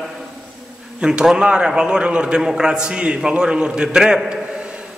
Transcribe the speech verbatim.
întronarea valorilor democrației, valorilor de drept,